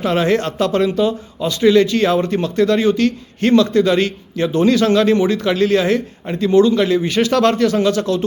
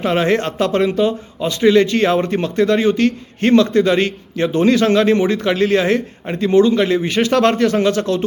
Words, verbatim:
आहे. आत्तापर्यंत ऑस्ट्रेलियाची यावरती मक्तेदारी होती. ही मक्तेदारी या दोन्ही संघांनी मोडीत काढलेली आहे आणि ती मोडून काढली. विशेषतः भारतीय संघाचं कौतुक